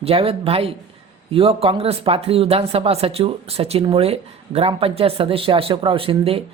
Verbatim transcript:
जावेदभाई युवक काँग्रेस पाथरी विधानसभा सचिव सचिन मुळे, ग्रामपंचायत सदस्य अशोकराव शिंदे,